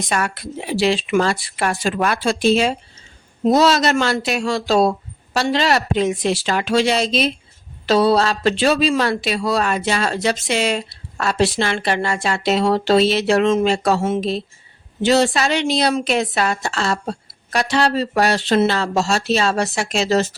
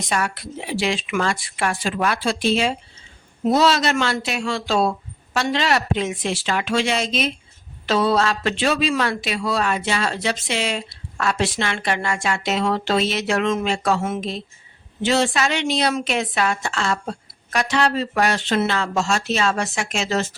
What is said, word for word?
वैशाख ज्येष्ठ मास का शुरुआत होती है, वो अगर मानते हो तो पंद्रह अप्रैल से स्टार्ट हो जाएगी। तो आप जो भी मानते हो, आज जब से आप स्नान करना चाहते हो, तो ये ज़रूर मैं कहूँगी, जो सारे नियम के साथ आप कथा भी सुनना बहुत ही आवश्यक है दोस्तों।